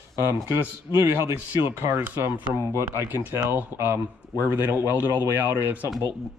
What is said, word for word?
Um, because that's literally how they seal up cars, um, from what I can tell. Um, wherever they don't weld it all the way out, or they have something bolt,